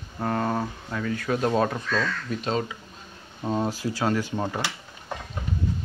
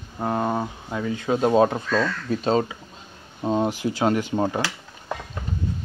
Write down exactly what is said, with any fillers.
uh, I will show the water flow without uh, switch on this motor.